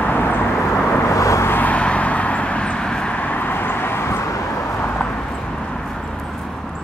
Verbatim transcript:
(no speech)